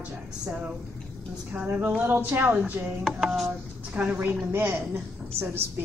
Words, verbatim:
So it was kind of a little challenging uh, to kind of rein them in, so to speak.